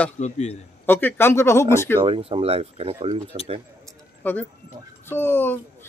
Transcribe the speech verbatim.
Okay, काम करना हो मुश्किल. Covering some life. Can I call you in some time? Okay. So